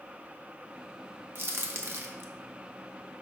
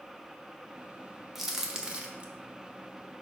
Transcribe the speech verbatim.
(no speech)